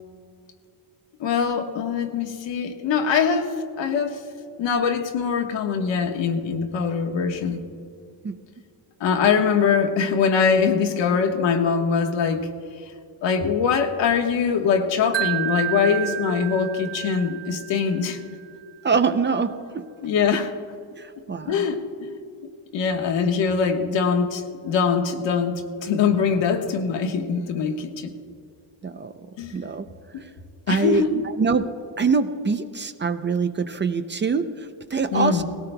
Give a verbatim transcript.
Well, let me see. No, I have, I have. No, but it's more common, yeah, in in the powder version. Uh, I remember when I discovered, my mom was like, like, what are you like chopping? Like, why is my whole kitchen stained? Oh no. Yeah, Wow. yeah, and she was like, don't, don't, don't, don't bring that to my to my kitchen. No, no. I I know I know beets are really good for you too, but they also